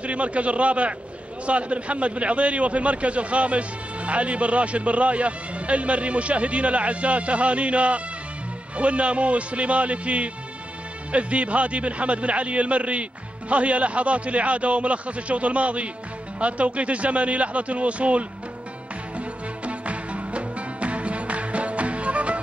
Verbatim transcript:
في المركز الرابع صالح بن محمد بن عضيري، وفي المركز الخامس علي بن راشد بن راية المري. مشاهدينا الأعزاء تهانينا والناموس لمالك الذيب هادي بن حمد بن علي المري. ها هي لحظات الإعادة وملخص الشوط الماضي. التوقيت الزمني لحظة الوصول